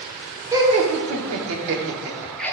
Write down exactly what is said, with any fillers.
(no speech)